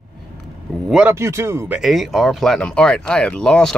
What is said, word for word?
What up, YouTube? A R Platinum. All right, I had lost